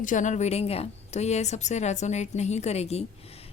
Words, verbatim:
journal reading है तो ये सबसे रेजोनेट नहीं करेगी,